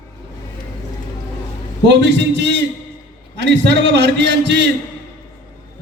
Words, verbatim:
ओबीसींची आणि सर्व भारतीयांची